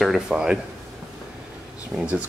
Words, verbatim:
certified. Which means it's